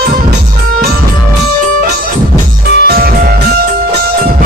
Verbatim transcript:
(no speech)